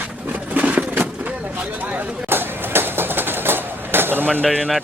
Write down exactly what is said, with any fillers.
तर मंडळींना